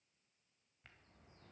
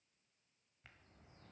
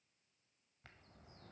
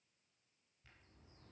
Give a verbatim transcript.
(no speech)